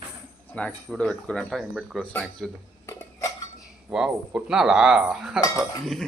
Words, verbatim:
Snacks కూడా పెట్టుకోరంట. ఏం పెట్టుకోరు స్నాక్స్ చూద్దాం. వావ్ పుట్నాలా